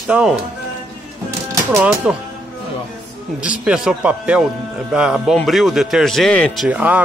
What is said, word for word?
Então, pronto. Dispensou papel, bombril, detergente, água.